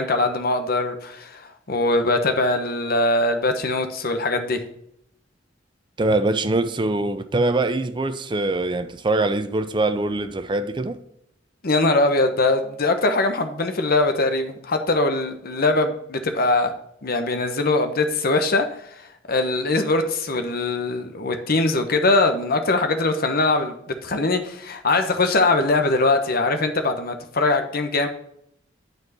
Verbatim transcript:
على قد ما اقدر، وبتابع ال- الباتش نوتس والحاجات دي. بتتابع الباتش نوتس وبتتابع بقى اي سبورتس، آه، يعني بتتفرج على اي سبورتس بقى الورلدز والحاجات دي كده. يا نهار ابيض، ده دي اكتر حاجه محبباني في اللعبه تقريبا، حتى لو اللعبه بتبقى يعني بينزلوا ابديتس وحشه. الاي سبورتس وال... والتيمز وكده من اكتر الحاجات اللي بتخليني العب، بتخليني عايز اخش العب اللعبه دلوقتي. عارف انت بعد ما تتفرج على الجيم جيم